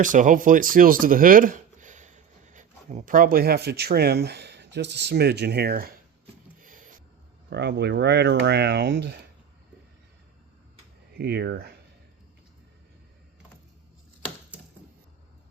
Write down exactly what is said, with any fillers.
So hopefully it seals to the hood. We'll probably have to trim just a smidge in here. Probably right around here.